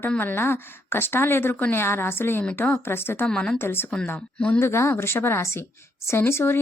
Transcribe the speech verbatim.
వల్ల కష్టాలు ఎదుర్కొనే ఆ రాశులు ఏమిటో ప్రస్తుతం మనం తెలుసుకుందాం. ముందుగా వృషభ రాశి. శని సూర్య